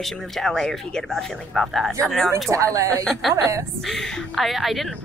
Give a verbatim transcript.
I should move to L A, or if you get a bad feeling about that. You're I don't know, moving I'm torn. to L A, you promised. I, I didn't